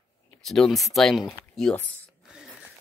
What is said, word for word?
Зеленую сцену. Yes.